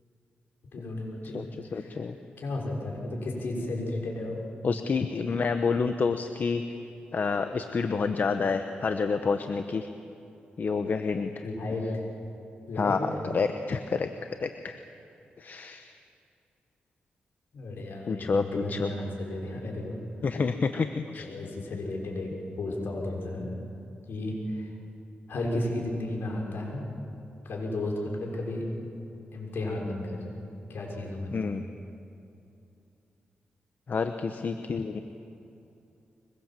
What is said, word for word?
Relatable ठीक है। सोचो सोचो। क्या हो सकता है, मतलब किस चीज़ से रिलेटेड है वो? उसकी, मैं बोलूँ तो उसकी स्पीड बहुत ज़्यादा है हर जगह पहुंचने की। ये हो गया हिंट। लाइट। हाँ, लाइट। Correct correct correct. बढ़िया भाई, पूछो अब काफ़ी पूछो। बढ़िया आंसर दे दिया मेरे को। चलो इसी से रिलेटेड एक पूछता हूँ तुमसे मैं, कि हर किसी की ज़िंदगी में आता है, कभी दोस्त बनकर कभी इम्तिहान बनकर। क्या चीज़ हो सकता है? हम्म हर किसी की